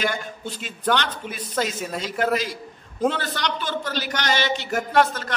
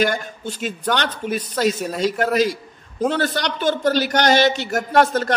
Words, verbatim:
है उसकी जांच पुलिस सही से नहीं कर रही। उन्होंने साफ तौर पर लिखा है कि घटनास्थल का